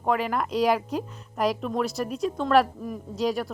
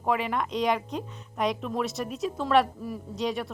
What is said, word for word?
করে না, এই আর কি, তাই একটু মরিচটা দিচ্ছি। তোমরা যে যত